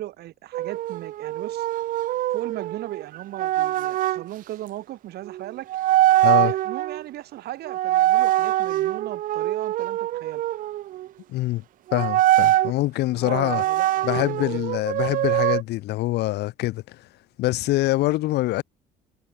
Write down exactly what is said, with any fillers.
له أي حاجات مج... يعني بص فوق المجنونه بي... يعني هم بيحصل لهم كذا موقف مش عايز احرق لك. اه المهم يعني بيحصل حاجه فبيعملوا حاجات مجنونه بطريقه انت لن تتخيلها. امم فاهم فاهم ممكن اه بصراحة يعني لا حاجه بحب غريبه جدا. ال... بحب الحاجات دي اللي هو كده، بس برضو ما بيبقاش